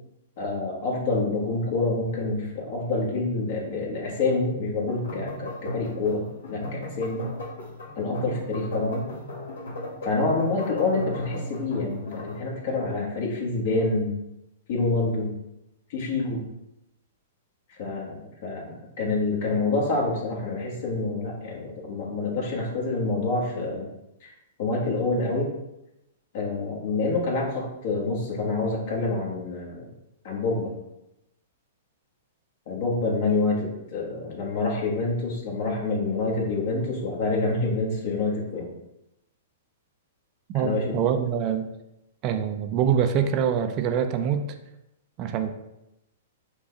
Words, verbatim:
آه، افضل نجوم كوره ممكن في افضل جيل ل- ل- لاسامي، مش بقول ك- ك- كفريق كوره، لا كاسامي كان افضل في التاريخ طبعا. فنوعا ما مايكل اوين انت بتحس بيه، يعني انت أنت هنا بتتكلم على فريق فيه زيدان، فيه رونالدو، فيه فيجو. ف... فكان ال... كان الموضوع صعب بصراحه. انا بحس انه لا يعني ما, ما نقدرش نختزل الموضوع في في مايكل اوين قوي. آه، بما انه كان لاعب خط نص، فانا عاوز اتكلم عن عن بوجبا. بوجبا المان يونايتد، آه، لما راح يوفنتوس، لما راح من يونايتد ليوفنتوس وبعدها رجع من يوفنتوس ليونايتد تاني. انا آه، بشوف هو آه، بوجبا فكرة، والفكرة لا تموت عشان